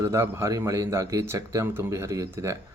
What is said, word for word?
ಭಾರೀ ಮಳೆಯಿಂದಾಗಿ check dam ತುಂಬಿ ಹರಿಯುತ್ತಿದೆ.